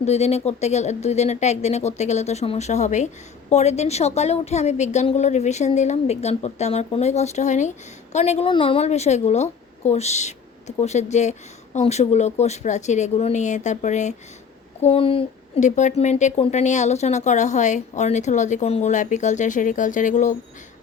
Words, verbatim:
দুই দিনে করতে গেলে দুই দিনেরটা একদিনে করতে গেলে তো সমস্যা হবেই। পরের দিন সকালে উঠে আমি বিজ্ঞানগুলো রিভিশন দিলাম। বিজ্ঞান পড়তে আমার কোনোই কষ্ট হয়নি, কারণ এগুলো নর্মাল বিষয়গুলো, কোষ কোষের যে অংশগুলো, কোষ প্রাচীর, এগুলো নিয়ে, তারপরে কোন ডিপার্টমেন্টে কোনটা নিয়ে আলোচনা করা হয়, অর্নিথোলজি কোনগুলো, অ্যাপিকালচার, সেরিকালচার, এগুলো